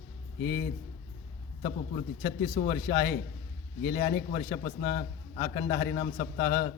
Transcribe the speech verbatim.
ही तपपूर्ती छत्तीस वर्ष आहे. गेल्या अनेक वर्षापासून अखंड हरिनाम सप्ताह